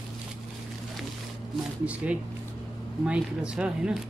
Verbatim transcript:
Mic निस्क्यो है, mic र छ हैन।